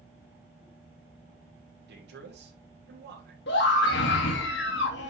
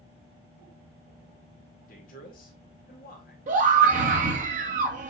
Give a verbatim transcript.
Dangerous? And why?